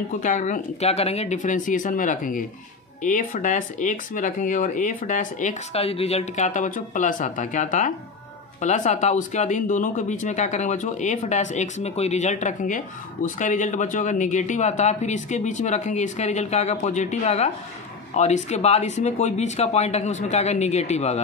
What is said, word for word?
को क्या क्या करेंगे, डिफरेंशिएशन में रखेंगे, एफ डैश एक्स में रखेंगे और एफ डैश एक्स का रिजल्ट क्या आता है बच्चों, प्लस आता है। क्या आता है, प्लस आता है। उसके बाद इन दोनों के बीच में क्या करेंगे बच्चों, एफ डैश एक्स में कोई रिजल्ट रखेंगे, उसका रिजल्ट बच्चों अगर निगेटिव आता है, फिर इसके बीच में रखेंगे, इसका रिजल्ट क्या आएगा, पॉजिटिव आएगा, और इसके बाद इसमें कोई बीच का पॉइंट रखेंगे, उसमें क्या आएगा, निगेटिव आएगा।